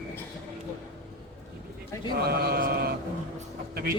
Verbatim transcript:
Uh,